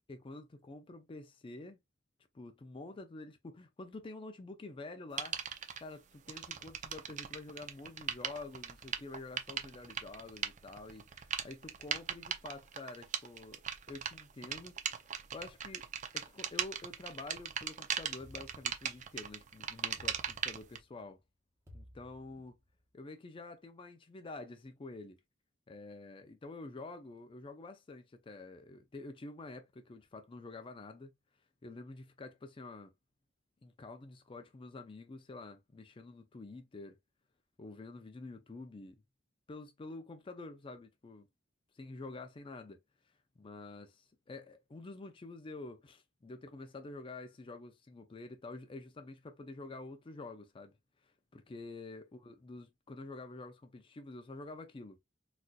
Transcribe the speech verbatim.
Porque quando tu compra um P C, tipo, tu monta tudo ele, tipo, quando tu tem um notebook velho lá, cara, tu pensa que quando tu tiver o P C tu vai jogar um monte de jogos, não sei o que, vai jogar só os melhores jogos e tal, e aí tu compra e de fato, cara, tipo, eu te entendo. Eu acho que eu, eu, eu trabalho pelo computador basicamente o dia inteiro, né, no meu próprio computador pessoal. Então, eu meio que já tenho uma intimidade assim com ele. É, então eu jogo, eu jogo bastante até. Eu, te- eu tive uma época que eu de fato não jogava nada. Eu lembro de ficar, tipo assim, ó, em call no Discord com meus amigos, sei lá, mexendo no Twitter ou vendo vídeo no YouTube pelos, pelo computador, sabe? Tipo, sem jogar, sem nada. Mas é, é- um dos motivos de eu, de eu ter começado a jogar esses jogos single player e tal é justamente para poder jogar outros jogos, sabe? Porque o- dos- quando eu jogava jogos competitivos, eu só jogava aquilo.